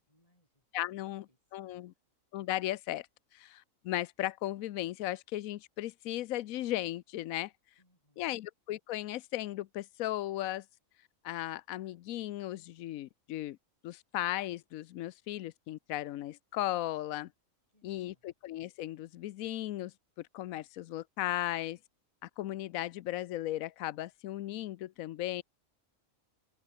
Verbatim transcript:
Já não não não daria certo. Mas pra convivência eu acho que a gente precisa de gente, né. E aí eu fui conhecendo pessoas, a amiguinhos de de dos pais dos meus filhos que entraram na escola, e fui conhecendo os vizinhos por comércios locais, a comunidade brasileira acaba se unindo também.